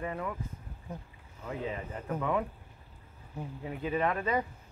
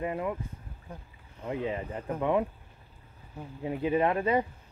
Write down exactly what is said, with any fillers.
Dan Oaks? Oh yeah, that's a bone? You gonna get it out of there?